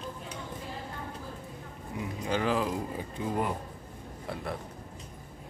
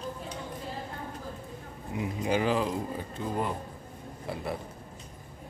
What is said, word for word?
Hmm, ada dua pantat.